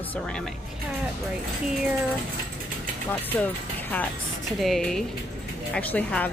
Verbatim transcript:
Ceramic cat right here. Lots of cats today. I actually have